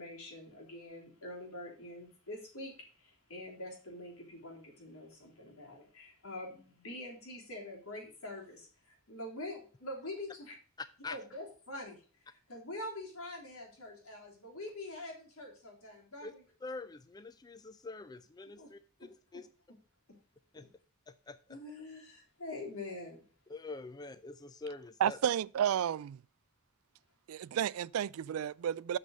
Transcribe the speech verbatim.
information. Again, early bird ends this week, and that's the link if you want to get to know something about it. Uh, B M T said a great service. Look, we, look, we be, yeah, that's funny. Because we don't be trying to have church, Alex, but we be having church sometimes, don't we? It's a service. Ministry is a service. Ministry is, is Amen. Oh man, it's a service. I think um, th- and thank you for that, but but.